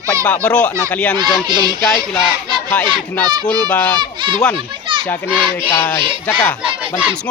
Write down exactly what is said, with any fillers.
Pajba baro na kalian jong kinong hikay kila hai kina school ba kiluan siya kini ka jaka bantum